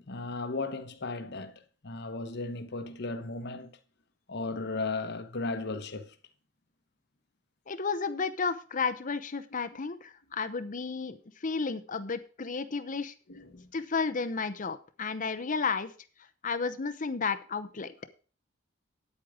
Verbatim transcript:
Uh, what inspired that? Uh, was there any particular moment or uh, gradual shift? It was a bit of gradual shift, I think. I would be feeling a bit creatively sh- stifled in my job, and I realized I was missing that outlet.